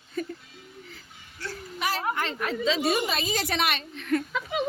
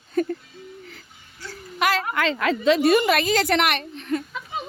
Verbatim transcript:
আয় আয় আয় দিদুন রাগি গেছে না।